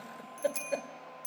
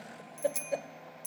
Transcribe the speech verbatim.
(no speech)